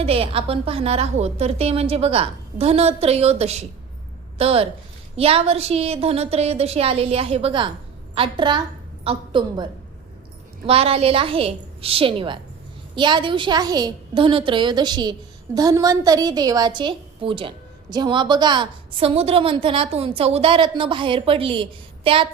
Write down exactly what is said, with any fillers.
मध्ये आपण पाहणार आहोत तर ते म्हणजे बघा धनत्रयोदशी। तर या वर्षी धनत्रयोदशी आलेली आहे बघा अठरा ऑक्टोबर, वार आलेला आहे शनिवार। या दिवशी आहे धनत्रयोदशी, धन्वंतरी देवाचे पूजन। जेव्हा बघा समुद्र मंथनातून चौदा रत्न बाहेर पडली, त्यात